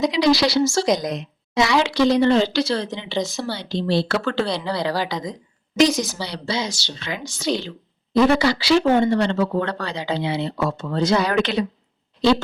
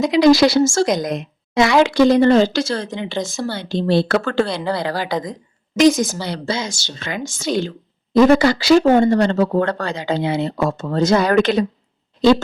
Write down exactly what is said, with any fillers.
എന്തൊക്കെയുണ്ട് വിശേഷം? സുഖല്ലേ? ചായ എടുക്കില്ലേ എന്നുള്ള ഒറ്റ ചോദ്യത്തിന് ഡ്രസ്സ് മാറ്റി മേക്കപ്പ് ഇട്ട് വരുന്ന വരവാട്ടത്. This is my best friend Sreelu. ഇവക്ക് അക്ഷയ് പോണെന്ന് പറഞ്ഞപ്പോ കൂടെ പോയതാട്ടോ ഞാന്. ഒപ്പം ഒരു ചായ കുടിക്കലും.